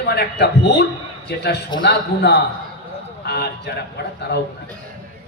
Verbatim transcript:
মানে একটা ভুল যেটা শোনা গুনাহ, আর যারা পড়ে তারাও গুনাহ।